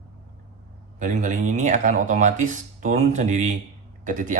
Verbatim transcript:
Baling-baling ini akan otomatis turun sendiri ke titik